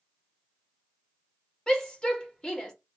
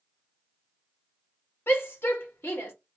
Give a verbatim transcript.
Mister Penis!